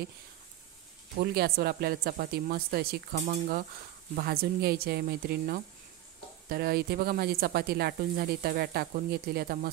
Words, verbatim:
फुल गॅसवर आपल्याला चपाती मस्त अशी खमंग भाजून घ्यायची आहे मैत्रिणींनो। तर इथे बघा माझी चपाती लाटून झाली, तव्यात टाकून घेतलेली। आता मस्त